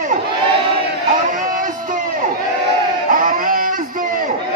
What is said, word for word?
आवाज दो, आवाज दो।